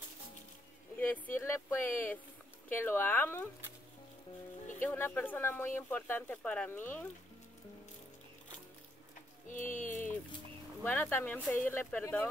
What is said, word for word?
y decirle pues que lo amo y que es una persona muy importante para mí. Y bueno, también pedirle perdón.